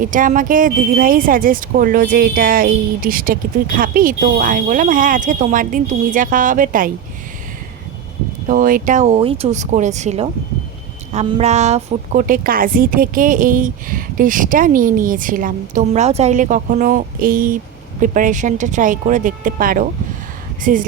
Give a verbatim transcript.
এটা আমাকে দিদিভাই সাজেস্ট করলো যে এটা এই ডিশটা কি তুই খাবি, তো আমি বললাম হ্যাঁ আজকে তোমার দিন, তুমি যা খাওয়াবে তাই। তো এটা ওই চুজ করেছিল। আমরা ফুড কোর্টে কাজী থেকে এই ডিশটা নিয়ে নিয়েছিলাম। তোমরাও চাইলে কখনো এই প্রিপারেশনটা ট্রাই করে দেখতে পারো।